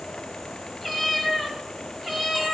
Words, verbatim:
(no speech)